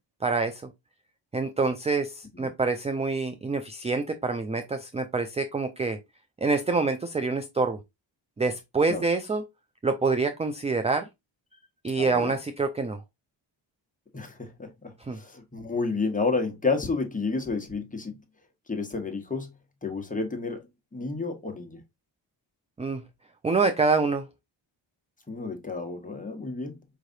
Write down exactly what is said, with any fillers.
para eso. Entonces, me parece muy ineficiente para mis metas. Me parece como que en este momento sería un estorbo. Después Claro. de eso, lo podría considerar y aún Ajá. así creo que no. Jum. Muy bien. Ahora, en caso de que llegues a decidir que sí quieres tener hijos, ¿te gustaría tener niño o niña? Mm, uno de cada uno. Uno de cada uno. Ah, muy bien.